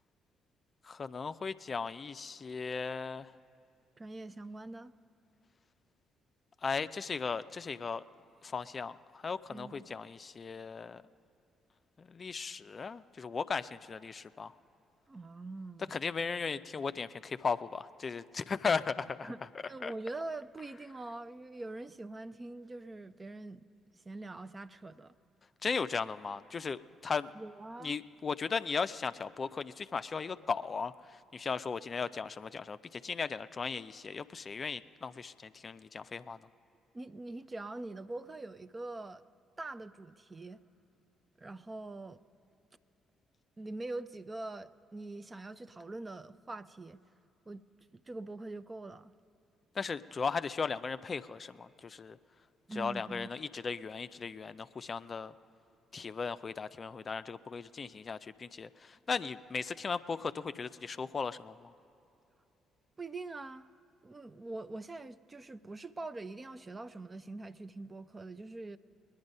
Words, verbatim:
可能会讲一些专业相关的。哎，这是一个这是一个方向，还有可能会讲一些历史，就是我感兴趣的历史吧。嗯，但肯定没人愿意听我点评 K-pop 吧？这是这我觉得不一定哦，有人喜欢听就是别人闲聊瞎扯的。真有这样的吗？就是他，啊、你我觉得你要想讲播客，你最起码需要一个稿啊。你需要说我今天要讲什么讲什么，并且尽量讲的专业一些，要不谁愿意浪费时间听你讲废话呢？你你只要你的播客有一个大的主题，然后里面有几个你想要去讨论的话题，我这个播客就够了。但是主要还得需要两个人配合，是吗？就是只要两个人能一直的圆，一直的圆，能互相的提问回答提问回答，让这个播客一直进行下去，并且，那你每次听完播客都会觉得自己收获了什么吗？不一定啊，嗯，我我现在就是不是抱着一定要学到什么的心态去听播客的，就是